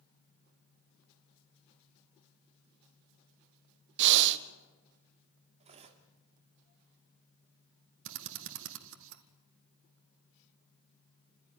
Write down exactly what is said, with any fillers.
(no speech)